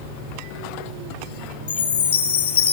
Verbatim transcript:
(no speech)